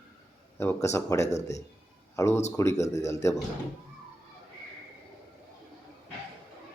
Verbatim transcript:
हे बघ कसा खोड्या करते, हळूच खोडी करते त्याला, ते बघ.